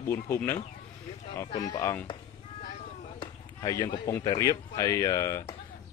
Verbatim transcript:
buôn phum nắng con bảng hay dân của phong tài riệp hay